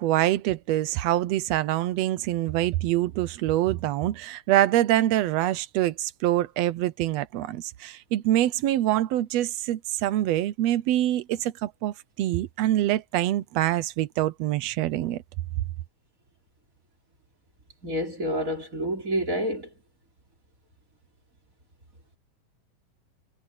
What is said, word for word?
quiet it is, how the surroundings invite you to slow down rather than the rush to explore everything at once. It makes me want to just sit somewhere, maybe it's a cup of tea, and let time pass without measuring it. Yes, you are absolutely right.